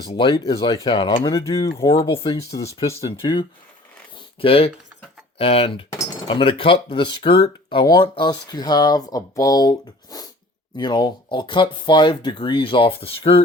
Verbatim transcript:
as light as I can. I'm going to do horrible things to this piston too. Okay. And I'm going to cut the skirt. I want us to have about, you know, I'll cut five degrees off the skirt.